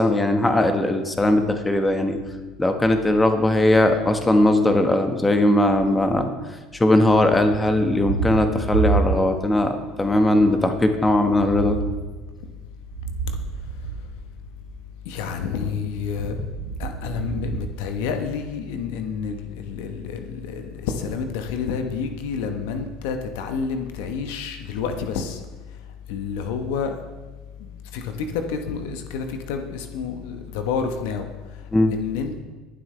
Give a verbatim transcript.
يعني نحقق ال- السلام الداخلي ده يعني. لو كانت الرغبة هي أصلا مصدر الألم، زي ما ما شوبنهاور قال: هل يمكننا التخلي عن رغباتنا تماما لتحقيق نوع من الرضا؟ يعني انا م- متهيألي ان ان ال- ال- ال- ال- السلام الداخلي ده بيجي لما انت تتعلم تعيش دلوقتي بس، اللي هو في كان في كتاب كده اسمه- كده في كتاب اسمه ذا باور اوف ناو، مم. ان انت